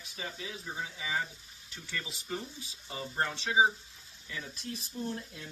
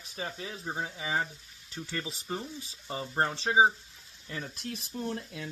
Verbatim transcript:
Next step is we're going to add two tablespoons of brown sugar and a teaspoon and